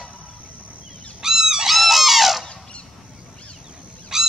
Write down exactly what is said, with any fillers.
(no speech)